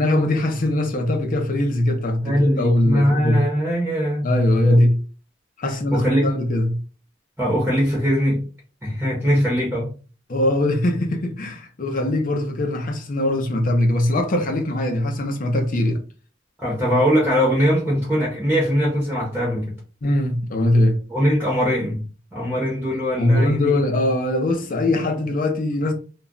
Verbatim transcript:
انا دي حاسس ان انا سمعتها قبل كده في ريلز كده بتاع التيك توك او خليك ال- معايا. ايوه هي دي. حاسس ان انا سمعتها وخليك قبل كده. اه وخليك فاكرني. اتنين خليك اه. اه وخليك برضه فاكرني، حاسس ان انا برضه سمعتها قبل كده، بس الاكتر خليك معايا دي، حاسس ان انا سمعتها كتير يعني. آه، طب هقول لك على أغنية ممكن تكون أك- مية في المية تكون سمعتها قبل كده. امم اغنية ايه؟ أغنية قمرين. قمرين دول ولا المغنيين دول عيني. اه بص، اي حد دلوقتي ناس